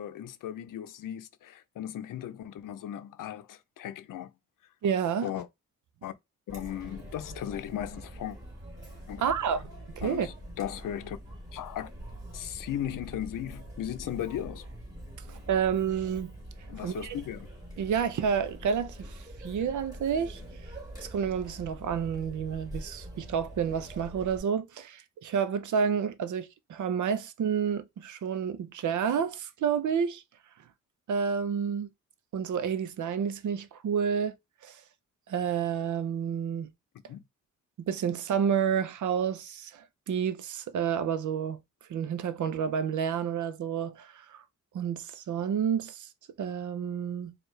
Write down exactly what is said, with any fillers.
Insta-Videos siehst, dann ist im Hintergrund immer so eine Art Techno. Ja. Und, um, das ist tatsächlich meistens Funk. Ah, okay. Und das höre ich tatsächlich ziemlich intensiv. Wie sieht es denn bei dir aus? Ähm, Was hörst du gerne? Ja, ich höre relativ viel an sich. Es kommt immer ein bisschen drauf an, wie, wie ich drauf bin, was ich mache oder so. Ich höre, würde sagen, also ich höre am meisten schon Jazz, glaube ich. Ähm, und so achtziger, neunziger finde ich cool. Ähm, ein bisschen Summer House Beats, äh, aber so für den Hintergrund oder beim Lernen oder so. Und sonst, ähm,